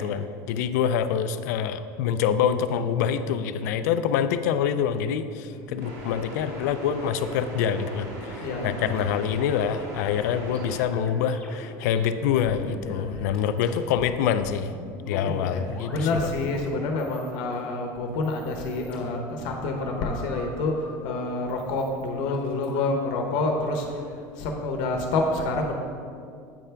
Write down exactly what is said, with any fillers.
Bang. Jadi gue harus uh, mencoba untuk mengubah itu gitu. Nah itu ada pemantiknya waktu itu Bang. Jadi pemantiknya adalah gue masuk kerja gitu kan. Nah karena hal inilah akhirnya gue bisa mengubah habit gue gitu. Nah menurut gue itu komitmen sih di awal. Gitu benar sih, sih sebenarnya memang uh, gue pun ada sih uh, satu yang pernah berhasil yaitu uh, rokok. Dulu dulu gue merokok terus udah stop, sekarang